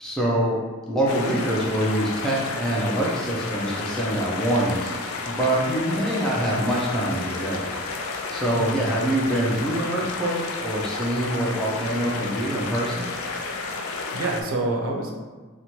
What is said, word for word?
So local leaders will use tech and alert systems to send out warnings, but you may not have much time to get ready. So yeah, have you been through an earthquake or seen what a volcano can do in person? Yeah, so I was